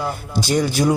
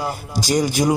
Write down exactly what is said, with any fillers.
jail जुलूम